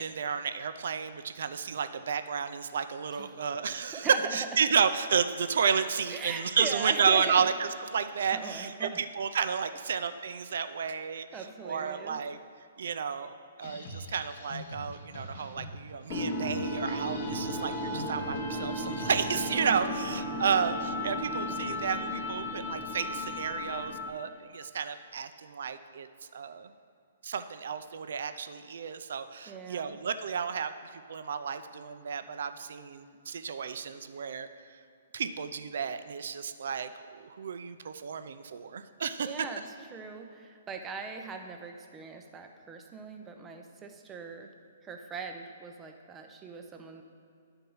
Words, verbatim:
then they're on the airplane, but you kind of see like the background is like a little, uh, you know, the, the toilet seat and there's a Yeah. window and all that kind of stuff like that. Oh my And god. people kind of like set up things that way, That's or hilarious. like, you know, uh, it's just kind of like, oh, you know, the whole like, you know, me and Bay are out. It's just like you're just out by yourself someplace, you know. Uh, yeah, people see that when people put like fake scenarios up, it's kind of acting like it's uh, something else than what it actually is. So, you Yeah. know, luckily I don't have people in my life doing that, but I've seen situations where people do that, and it's just like, who are you performing for? Yeah, it's true. Like I have never experienced that personally, but my sister, her friend was like that. She was someone